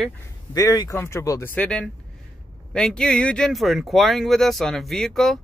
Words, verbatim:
Very comfortable to sit in. Thank you, Eugen, for inquiring with us on a vehicle.